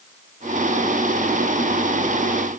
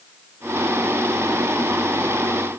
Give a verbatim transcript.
(no speech)